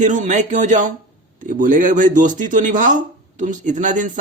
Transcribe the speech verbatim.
फिर हूँ मैं क्यों जाऊं? तो ये बोलेगा भाई दोस्ती तो निभाओ, तुम इतना दिन